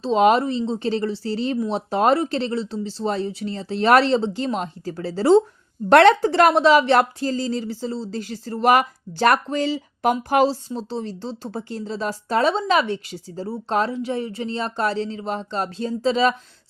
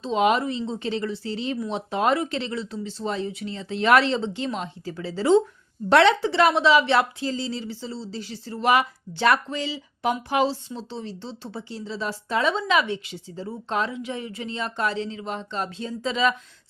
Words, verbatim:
ಆರು ಇಂಗು ಕೆರೆಗಳು ಸೇರಿ ಮೂವತ್ತಾರು ಕೆರೆಗಳು ತುಂಬಿಸುವ ಯೋಜನೆಯ ತಯಾರಿಯ ಬಗ್ಗೆ ಮಾಹಿತಿ ಪಡೆದರು. ಬಳತ್ ಗ್ರಾಮದ ವ್ಯಾಪ್ತಿಯಲ್ಲಿ ನಿರ್ಮಿಸಲು ಉದ್ದೇಶಿಸಿರುವ ಜಾಕ್ವೆಲ್ ಪಂಪ್ ಹೌಸ್ ಮತ್ತು ವಿದ್ಯುತ್ ಉಪಕೇಂದ್ರದ ಸ್ಥಳವನ್ನ ವೀಕ್ಷಿಸಿದರು. ಕಾರಂಜ ಯೋಜನೆಯ ಕಾರ್ಯನಿರ್ವಾಹಕ ಅಭಿಯಂತರ